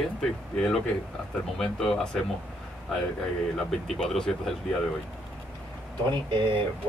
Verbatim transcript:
Y es lo que hasta el momento hacemos eh, eh, las veinticuatro siete del día de hoy. Tony, eh,